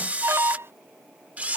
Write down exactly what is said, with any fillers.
(no speech)